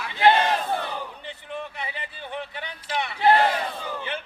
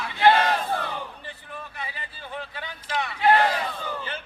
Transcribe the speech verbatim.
Punyashlok Ahilyadevi होळकरांचा